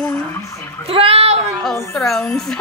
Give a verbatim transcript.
Thrones! Oh, Thrones.